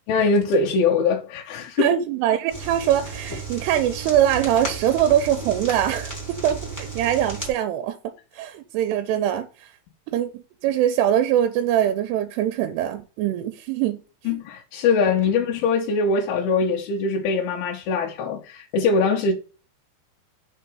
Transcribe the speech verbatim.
原来你的嘴是油的。是吧？因为他说，你看你吃的辣条舌头都是红的，你还想骗我，所以就真的很，就是小的时候真的有的时候蠢蠢的，嗯。是的，你这么说，其实我小时候也是，就是背着妈妈吃辣条，而且我当时